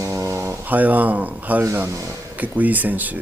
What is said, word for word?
台湾、春らの結構いい選手